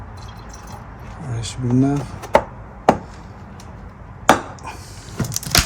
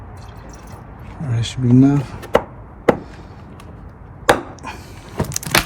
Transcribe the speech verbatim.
Fresh bean na.